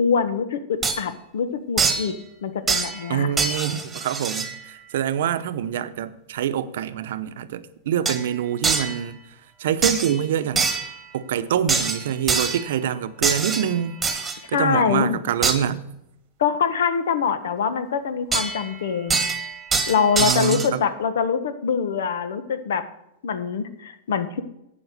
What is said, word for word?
อ้วนรู้สึกอึดอัดรู้สึกหงุดหงิดมันจะเป็นแบบนี้อ๋อค่ะครับผมแสดงว่าถ้าผมอยากจะใช้อกไก่มาทำเนี่ยอาจจะเลือกเป็นเมนูที่มันใช้เครื่องปรุงไม่เยอะอย่างอกไก่ต้มอย่างนี้ใช่ไหมพี่โรยพริกไทยดำกับเกลือนิดนึงก็ใช่จะเหมาะมากกับการลดน้ำหนักก็ค่อนข้างที่จะเหมาะแต่ว่ามันก็จะมีความจำเจเราอ๋อเราจะรู้สึคกรับแบบเราจะรู้สึกเบื่อรู้สึกแบบเหมือนเหมือน